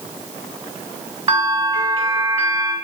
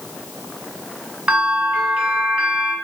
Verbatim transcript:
(no speech)